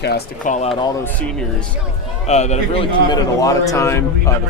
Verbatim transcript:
to call out all those seniors uh, that have really committed a lot of time. Uh, the